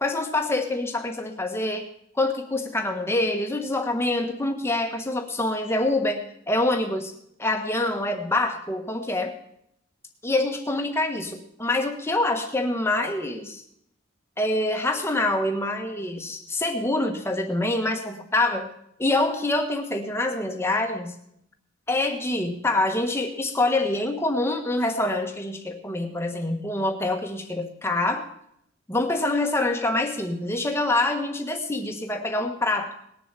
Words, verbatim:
Quais são os passeios que a gente está pensando em fazer? Quanto que custa cada um deles? O deslocamento, como que é? Quais são as opções? É Uber? É ônibus? É avião? É barco? Como que é? E a gente comunicar isso. Mas o que eu acho que é mais é, racional e mais seguro de fazer também, mais confortável, e é o que eu tenho feito nas minhas viagens, é de, tá, a gente escolhe ali, é incomum um restaurante que a gente queira comer, por exemplo, um hotel que a gente queira ficar. Vamos pensar no restaurante que é o mais simples. E chega lá, a gente decide se vai pegar um prato